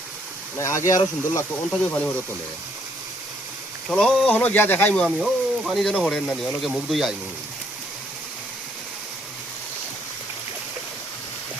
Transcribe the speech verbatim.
মানে আগে আরো সুন্দর লাগতো অন থাকে পানি হরে তোলে চলো হনো গিয়া দেখাইমু আমি ও পানি যেন হরেন না নি অনকে মুখ ধুই আইমু